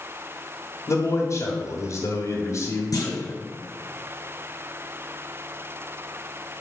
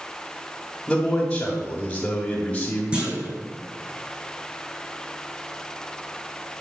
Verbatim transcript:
The boy chuckled as though he had received